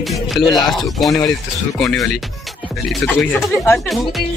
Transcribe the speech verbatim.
चलो लास्ट कोने वाली तस्वीर, कोने वाली, चलिए इससे तो कोई है।